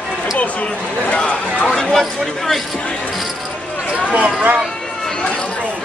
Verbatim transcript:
Come on, Shooter. twenty-one twenty-three. Come on, Rob.